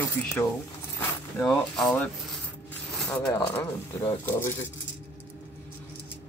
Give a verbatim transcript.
píšou, jo, ale, ale já nevím, teda jako abych řekl,